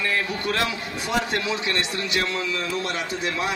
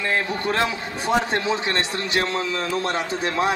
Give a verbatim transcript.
Ne bucurăm foarte mult că ne strângem în număr atât de mare.